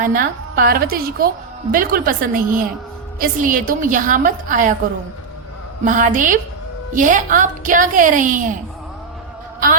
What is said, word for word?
अन्ना पार्वती जी को बिल्कुल पसंद नहीं है, इसलिए तुम यहाँ मत आया करो। महादेव, यह आप क्या कह रहे हैं?